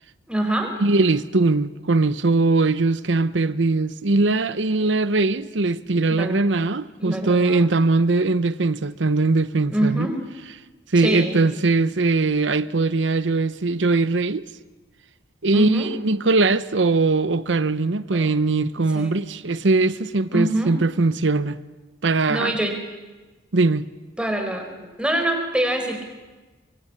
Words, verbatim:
Ajá. Y el stun, con eso ellos quedan perdidos. Y la, y la Reis les tira la La, granada la justo en, granada. tamo en, de- en defensa, estando en defensa, Ujú. ¿no? Sí, Sí. entonces eh, ahí podría yo decir, yo y Reis. Y Ujú. Nicolás o, o Carolina pueden ir con Sí. Bridge. Ese, ese siempre, Ujú. siempre funciona. No, y yo Para, dime. para la... No, no, no, te iba a decir.